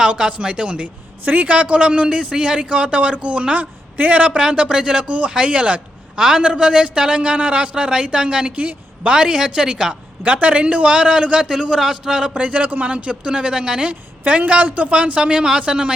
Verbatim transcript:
అవకాశం అయితే ఉంది. శ్రీకాకుళం నుండి శ్రీహరికోట వరకు ఉన్న తీర ప్రాంత ప్రజలకు హై అలర్ట్. ఆంధ్రప్రదేశ్ తెలంగాణ రాష్ట్ర రైతాంగానికి భారీ హెచ్చరిక. గత రెండు వారాలుగా తెలుగు రాష్ట్రాల ప్రజలకు మనం చెప్తున్న విధంగానే బెంగాల్ తుఫాన్ సమయం ఆసన్నమైంది.